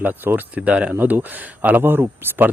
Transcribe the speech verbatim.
ತೋರಿಸ್ತಿದ್ದಾರೆ ಅನ್ನೋದು ಹಲವಾರು ಸ್ಪರ್ಧೆ